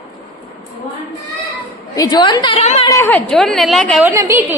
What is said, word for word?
એ John તો રમાડે છે, જોન ને લાગે ઓને બીક